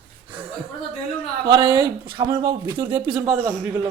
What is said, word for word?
পরে এই সামনের পাও ভিতর দিয়ে পিছন পাতে বাস বিক্রি করলাম।